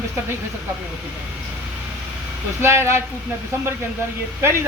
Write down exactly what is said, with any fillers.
बिस्तर नहीं खरीद सकता अपने बच्चे का। तो इसलिए राजपूत ने दिसंबर के अंदर ये पहली